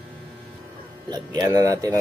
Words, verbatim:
Lagyan na natin